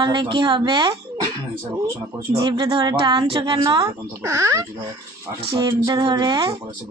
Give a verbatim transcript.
তাহলে কি হবে জিভটা ধরে টানছো কেন জিভটা ধরে